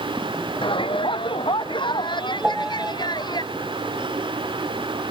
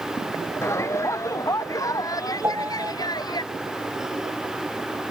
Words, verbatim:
(no speech)